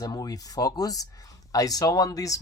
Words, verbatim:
the movie Focus. I saw one this